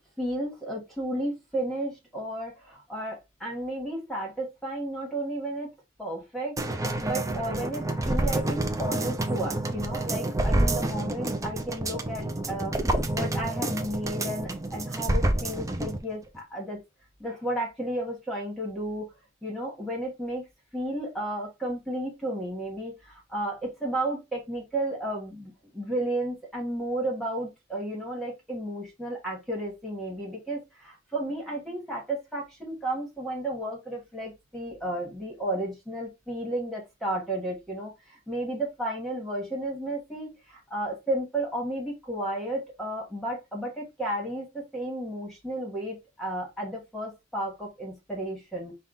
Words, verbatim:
feels uh, truly finished, or or and maybe satisfying, not only when it's perfect, but uh, when it's truly, I think, honest to us, you know like, I mean, the moment I can look at uh, what I have made, and and how it feels like, yes, uh, that's that's what actually I was trying to do, you know when it makes feel uh, complete to me. Maybe uh, it's about technical uh, brilliance, and more about, uh, you know like, emotional accuracy, maybe. Because for me, I think satisfaction comes when the work reflects the uh, the original feeling that started it, you know maybe the final version is messy, uh, simple, or maybe quiet, uh, but but it carries the same emotional weight uh, at the first spark of inspiration.